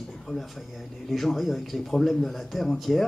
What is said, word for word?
Les, les gens arrivent avec les problèmes de la Terre entière.